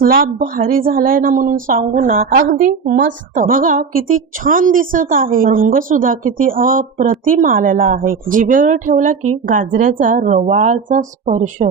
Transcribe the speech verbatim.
Slab भारी झालाय ना म्हणून सांगू ना, अगदी मस्त. बघा किती छान दिसत आहे, रंग सुद्धा किती अप्रतिम आलेला आहे. जिभेवर ठेवला की गाजऱ्याचा रवाळचा स्पर्श